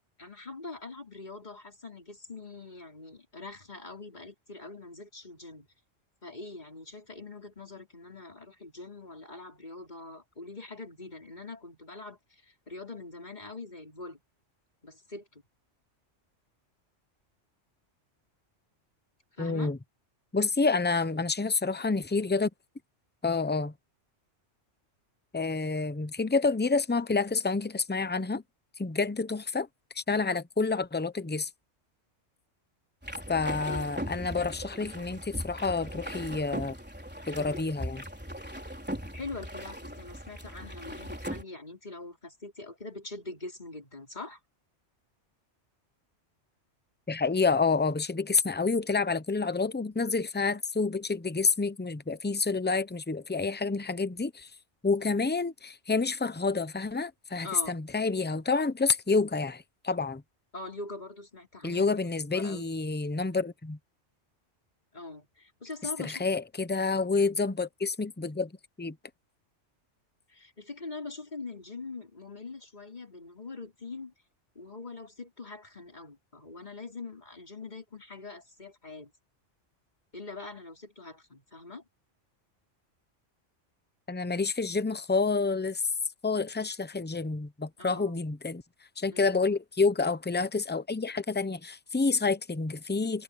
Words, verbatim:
انا حابه العب رياضه، حاسه ان جسمي يعني رخى قوي، بقالي كتير قوي ما نزلتش الجيم. فايه يعني شايفه ايه من وجهة نظرك، ان انا اروح الجيم ولا العب رياضه؟ قولي لي حاجه جديده، لان انا كنت بلعب رياضه من زمان قوي زي الفولي، بس سبته. فاهمه. مم. بصي، انا انا شايفه الصراحه ان في رياضه. اه اه آم، في رياضه جديده اسمها بيلاتس، لو انت تسمعي عنها. دي بجد تحفه، تشتغل على كل عضلات الجسم. فانا برشح لك ان انت صراحه تروحي آه، تجربيها يعني. حلوه البيلاتس دي، انا سمعت عنها ان هي بتخلي، يعني انت لو خسيتي او كده بتشد الجسم جدا، صح؟ دي حقيقه، اه اه بتشد الجسم قوي، وبتلعب على كل العضلات، وبتنزل فاتس، وبتشد جسمك، ومش بيبقى فيه سيلولايت، ومش بيبقى فيه اي حاجه من الحاجات دي. وكمان هي مش فرهضه، فاهمه؟ اه. فهتستمتعي بيها. وطبعا بلس اليوجا يعني طبعا. اه، اليوجا برضو سمعت عنها اليوجا ان هي بالنسبة حلوه قوي. لي نمبر. اه. بصي اصل انا بشوف، استرخاء كده، وتظبط جسمك وبتظبط الشيب. الفكرة ان انا بشوف ان الجيم ممل شوية، بان هو روتين، وهو لو سبته هتخن قوي، فهو انا لازم الجيم ده يكون حاجة اساسية في حياتي، الا بقى انا لو سبته هتخن، فاهمة؟ انا ماليش في الجيم خالص خالص، فاشلة في الجيم، بكرهه اه. جدا. عشان كده امم. بقول لك يوجا او بيلاتس او اي حاجة تانية. في سايكلينج، في